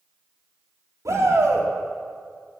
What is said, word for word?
(no speech)